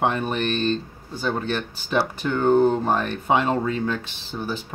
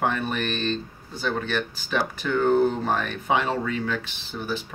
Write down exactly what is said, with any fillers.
finally was able to get step two, my final remix of this